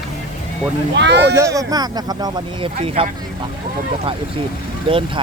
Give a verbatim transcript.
คนโอ้เยอะมากๆนะครับเนาะวันนี้ เอฟ ซี ครับผมจะพา เอฟ ซี เดินทาง